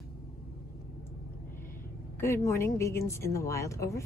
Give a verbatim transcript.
Good morning, vegans in the wild over